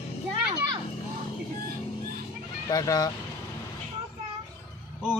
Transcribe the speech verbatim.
Tata.